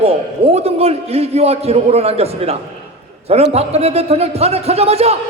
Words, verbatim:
모든 걸 일기와 기록으로 남겼습니다. 저는 박근혜 대통령 탄핵하자마자